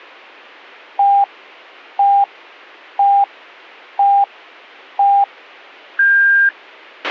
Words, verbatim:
(no speech)